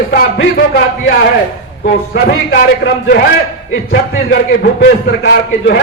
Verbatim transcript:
साथ भी धोखा दिया है। तो सभी कार्यक्रम जो है इस छत्तीसगढ़ के भूपेश सरकार के जो है